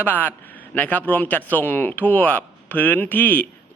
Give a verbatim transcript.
บาทนะครับรวมจัดส่งทั่วพื้นที่